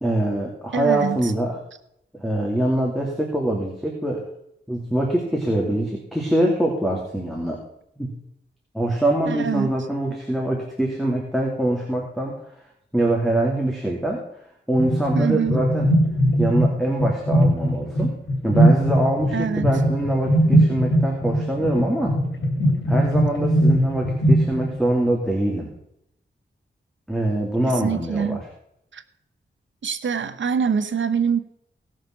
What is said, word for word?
Eee, Evet. hayatında eee, yanına destek olabilecek ve vakit geçirebilecek kişileri toplarsın yanına. Hoşlanmadıysan Evet. zaten o kişiyle vakit geçirmekten, konuşmaktan ya da herhangi bir şeyden o Hı insanları hı. zaten yanına en başta almamalısın. Ben sizi almışım ki ben Evet. sizinle vakit geçirmekten hoşlanıyorum ama her zaman da sizinle vakit geçirmek zorunda değilim. Eee, bunu Kesinlikle. anlamıyorlar. İşte aynen mesela benim